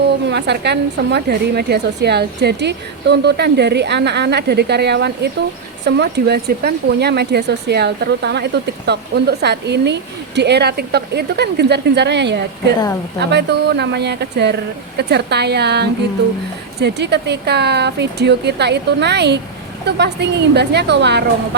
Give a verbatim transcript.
memasarkan semua dari media sosial. Jadi tuntutan dari anak-anak, dari karyawan itu semua diwajibkan punya media sosial, terutama itu TikTok. Untuk saat ini di era TikTok itu kan gencar-gencarnya ya, ge- betul, betul. apa itu namanya kejar kejar tayang mm-hmm. gitu. Jadi ketika video kita itu naik, itu pasti ngimbasnya ke warung.